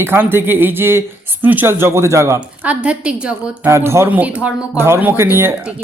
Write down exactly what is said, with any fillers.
এখান থেকে এই যে স্পিরিচুয়াল জগতে জায়গা, আধ্যাত্মিক জগৎ, ধর্ম ধর্মকে নিয়ে